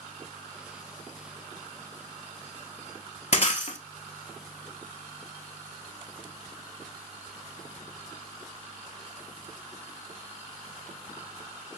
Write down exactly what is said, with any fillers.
(no speech)